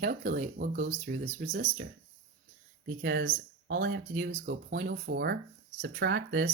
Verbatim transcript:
calculate what goes through this resistor, because all I have to do is go zero point zero four, subtract this,